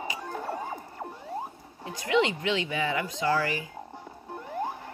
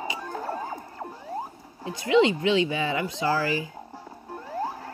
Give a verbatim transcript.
It's really, really bad. I'm sorry.